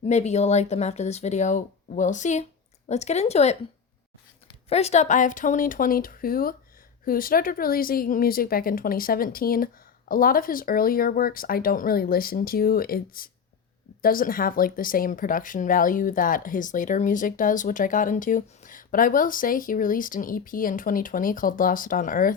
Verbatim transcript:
maybe you'll like them after this video. We'll see. Let's get into it. First up, I have Tony twenty-two, who started releasing music back in twenty seventeen. A lot of his earlier works I don't really listen to. It doesn't have like the same production value that his later music does, which I got into. But I will say he released an E P in twenty twenty called Lost on Earth